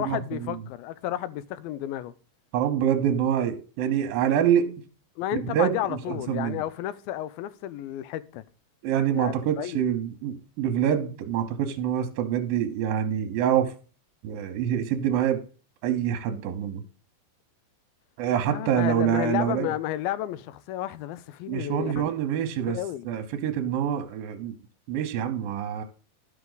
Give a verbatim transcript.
واحد المفروض. بيفكر، اكتر واحد بيستخدم دماغه. حرام بجد ان هو يعني على الاقل ما انت بعديه بلاد على مش طول احسن يعني، منه. او في نفس او في نفس الحتة. يعني ما يعني اعتقدش باين. ببلاد، ما اعتقدش ان هو يا اسطى بجد يعني يعرف يسد معايا باي حد عموما. آه، اه، حتى ما هي لو ما هي لع- لو اللعبة ما لعب ما هي اللعبة مش شخصية واحدة بس، في مش واحد في واحد يعني. ماشي، كتير بس قوي. فكرة ان هو ماشي يا عم.